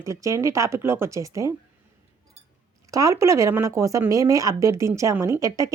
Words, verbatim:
Click చేయండి. టాపిక్లోకి వచ్చేస్తే కాల్పుల విరమణ కోసం మేమే అభ్యర్థించామని ఎట్టకే